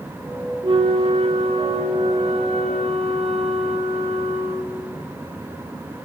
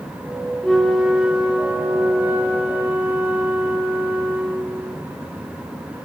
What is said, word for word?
(no speech)